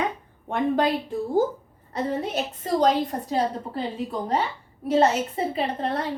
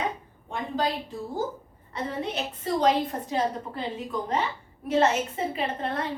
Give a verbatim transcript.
One by two அது வந்து x Y first அந்த பக்கம் எழுதிக்கோங்க. இங்கெல்லாம் எக்ஸ் இருக்க இடத்துலலாம்